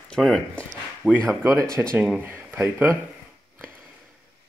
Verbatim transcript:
So anyway, we have got it hitting paper.